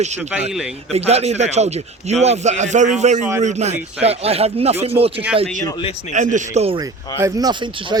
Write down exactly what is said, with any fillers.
surveilling the exactly as I told you. You are a very, very rude man. So I have nothing more to say to you. End of story. I have nothing to say.